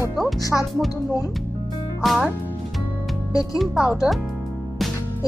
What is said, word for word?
মতো স্বাদ মতো নুন আর বেকিং পাউডার